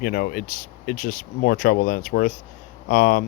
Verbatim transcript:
you know, it's it's just more trouble than it's worth. Um,